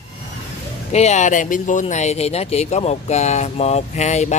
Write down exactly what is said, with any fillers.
Cái đèn pin full này thì nó chỉ có một một hai ba